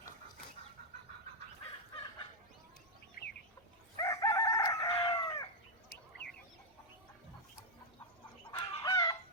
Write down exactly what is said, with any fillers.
(no speech)